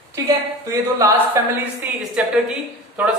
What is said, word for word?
ठीक है, तो ये तो लास्ट फैमिलीज थी इस चैप्टर की। थोड़ा